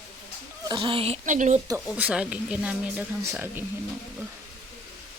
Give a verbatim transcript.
Aray, nagluto og saging kinami daghang saging hinuga.